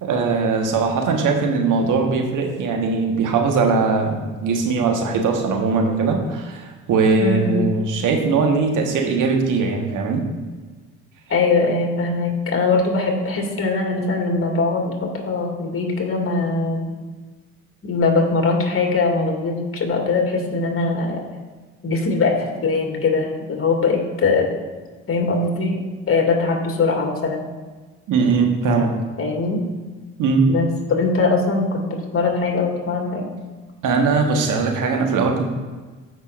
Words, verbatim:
أه صراحة شايف إن الموضوع بيفرق، يعني بيحافظ على جسمي وعلى صحتي أصلا عموما وكده. وشايف إن هو ليه تأثير إيجابي كتير، يعني فاهمني؟ ايوه ايوه فاهمك. انا برضو بحب بحس ان انا مثلا لما بقعد فتره في البيت كده ما ما بتمرنش حاجه، ما بنزلش بقى كده، بحس ان انا جسمي بقى كسلان كده، اللي هو بقيت فاهم قصدي. آه، بتعب بسرعه مثلا. امم فاهمك. فاهمني. امم بس طب انت اصلا كنت بتتمرن حاجه او بتتمرن حاجه؟ أنا بص أقول لك حاجة، أنا في الأول كنت